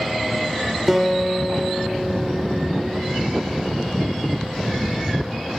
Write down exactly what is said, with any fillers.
(no speech)